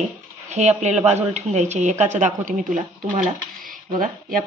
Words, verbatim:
हे आपल्याला बाजूला ठेवून द्यायचे. एकाचं दाखवते मी तुला तुम्हाला बघा. या